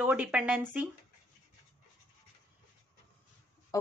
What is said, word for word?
लो dependency,